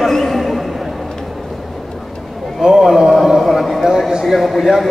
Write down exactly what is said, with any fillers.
No, a, la, a la fanaticada que sigan apoyando.